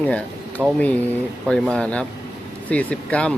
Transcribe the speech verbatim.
เนี่ยเขามีปริมาณนะครับสี่สิบกรัม